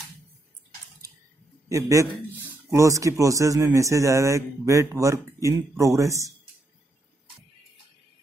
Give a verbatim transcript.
ये back close की process में मैसेज आएगा एक वेट वर्क इन प्रोग्रेस।